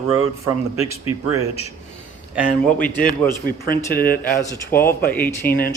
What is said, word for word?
road from the Bixby Bridge. And what we did was we printed it as a twelve by eighteen inch